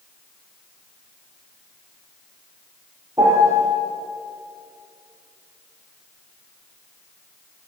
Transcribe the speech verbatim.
(no speech)